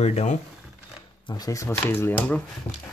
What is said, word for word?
Cordão. Não sei se vocês lembram.